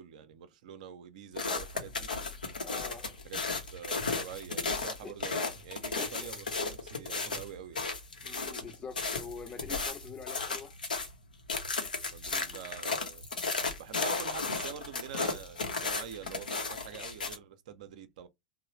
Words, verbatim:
يعني برشلونه وإبيزا والحاجات دي حاجات مش طبيعيه بصراحه برضه يعني في ايطاليا برضه حلوه قوي قوي بالظبط. ومدريد برضه بيقولوا عليها حلوه. مدريد بقى بحبها كل حاجه بس هي برضه مدينه طبيعيه اللي هو مش حاجه قوي غير استاد مدريد طبعا.